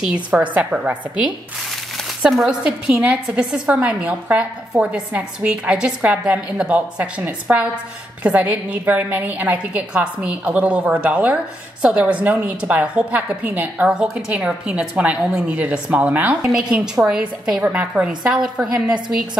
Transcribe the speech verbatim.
these for a separate recipe. Some roasted peanuts. This is for my meal prep for this next week. I just grabbed them in the bulk section at Sprouts because I didn't need very many, and I think it cost me a little over a dollar. So there was no need to buy a whole pack of peanut or a whole container of peanuts when I only needed a small amount. I'm making Troy's favorite macaroni salad for him this week. So